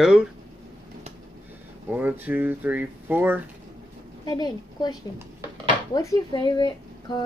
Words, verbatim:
Code. One, two, three, four. Hey, Dan, question. What's your favorite